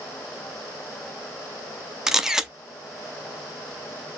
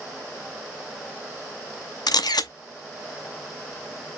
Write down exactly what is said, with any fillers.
(no speech)